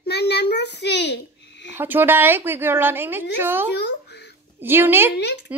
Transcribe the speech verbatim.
My number three. Chỗ đây, we will learn English too. Unit